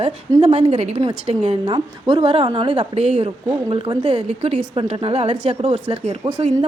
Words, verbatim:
இந்த மாதிரி நீங்கள் ரெடி பண்ணி வச்சுட்டிங்கன்னா ஒரு வாரம் ஆனாலும் இது அப்படியே இருக்கும். உங்களுக்கு வந்து லிக்விட் யூஸ் பண்ணுறதுனால அலர்ஜியாக கூட ஒரு சிலருக்கு இருக்கும். ஸோ இந்த